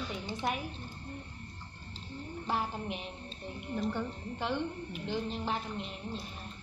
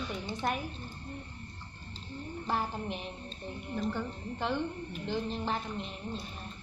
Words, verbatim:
Tiền hay sấy ba trăm ngàn tiền đám cưới, đám cưới đưa nhân ba trăm ngàn cái gì